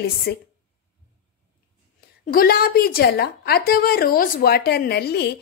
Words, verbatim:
ತಿಳಿಸಿ. ಗುಲಾಬಿ ಜಲ ಅಥವಾ ರೋಸ್ ವಾಟರ್ನಲ್ಲಿ